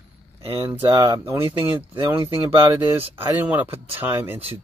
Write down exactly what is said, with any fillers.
And uh, the only thing, the only thing about it is, I didn't want to put the time into